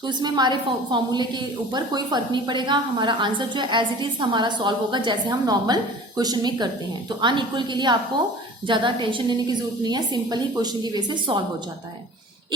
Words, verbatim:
तो इसमें हमारे फॉर्मूले के ऊपर कोई फर्क नहीं पड़ेगा, हमारा आंसर जो है एज इट इज हमारा सॉल्व होगा जैसे हम नॉर्मल क्वेश्चन में करते हैं। तो अनइक्वल के लिए आपको ज्यादा टेंशन लेने की जरूरत नहीं है, सिंपल ही क्वेश्चन की वजह से सॉल्व हो जाता है।